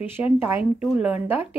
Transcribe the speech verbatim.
sufficient time to learn the